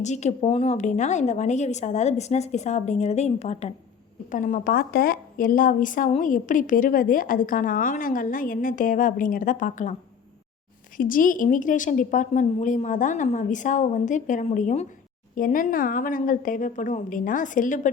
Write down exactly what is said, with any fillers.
பிஜிக்கு போகணும் அப்படின்னா இந்த வணிக விசா அதாவது பிஸ்னஸ் விசா அப்படிங்கிறது இம்பார்ட்டன்ட். இப்போ நம்ம பார்த்த எல்லா விசாவும் எப்படி பெறுவது, அதுக்கான ஆவணங்கள்லாம் என்ன தேவை அப்படிங்கிறத பார்க்கலாம். ஃபிஜி இமிக்ரேஷன் டிபார்ட்மெண்ட் மூலிமா தான் நம்ம விசாவை வந்து பெற முடியும். என்னென்ன ஆவணங்கள் தேவைப்படும் அப்படின்னா செல்லுபடி